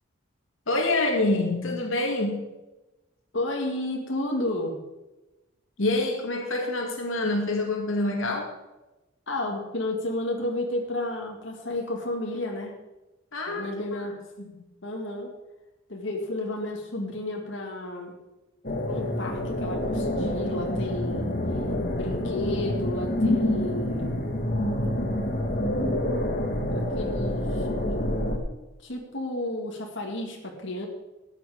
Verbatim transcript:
Oi, Anne, tudo bem? Oi, tudo? E aí, como é que foi o final de semana? Fez alguma coisa legal? Ah, o final de semana eu aproveitei pra, pra sair com a família, né? Eu Ah, que levei minha. massa. Aham. Levei- Fui levar minha sobrinha pra, pra um parque que ela gosta de ir. Lá tem brinquedo, lá tem aqueles tipo chafariz pra criança.